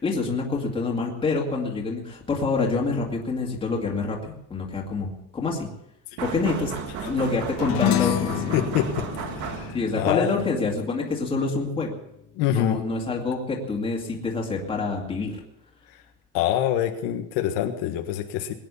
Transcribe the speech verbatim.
Listo, es una consulta normal, pero cuando lleguen, por favor, ayúdame rápido que necesito loguearme rápido. Uno queda como, ¿cómo así? ¿Por qué necesitas loguearte con tanta urgencia? Sí, o sea, ¿cuál es la Claro. urgencia? Se supone que eso solo es un juego. No, Ujú. no es algo que tú necesites hacer para vivir. Ah, ve qué interesante. Yo pensé que sí